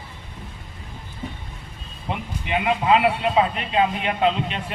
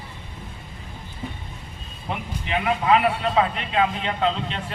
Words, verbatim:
पण त्यांना भान असलं पाहिजे की आम्ही या तालुक्याचे